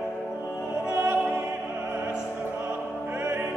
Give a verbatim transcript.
(no speech)